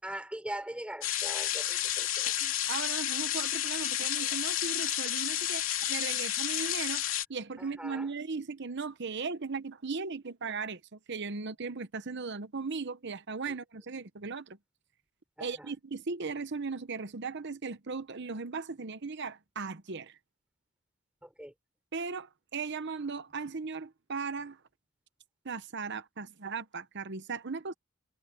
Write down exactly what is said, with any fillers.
Ah, y ya te llegaron, ya, ya te solucionaron. Ah, bueno, ese fue otro problema, porque ella me dice, no, sí, resolví, no sé qué, me regresa mi dinero, y es porque Ajá. mi hermano le dice que no, que él es la que tiene que pagar eso, que yo no tiene porque está endeudando conmigo, que ya está bueno, que no sé qué, que esto, que lo otro. Ajá. Ella dice que sí, que ella resolvió, no sé qué, resulta que, que los productos, los envases tenían que llegar ayer. Ok. Pero ella mandó al señor para Casarapa, Carrizal, una cosa